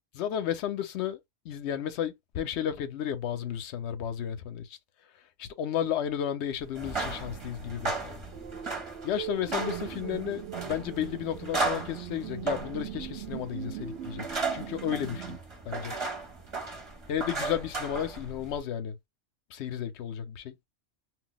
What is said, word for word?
Zaten Wes Anderson'ı yani mesela hep şey laf edilir ya bazı müzisyenler, bazı yönetmenler için. İşte onlarla aynı dönemde yaşadığımız için şanslıyız gibi bir. Gerçekten Wes Anderson filmlerini bence belli bir noktadan sonra herkes şey diyecek. Ya bunları keşke sinemada izleseydik diyecek. Çünkü öyle bir film bence. Hele de güzel bir sinemadaysa inanılmaz yani. Seyir zevki olacak bir şey.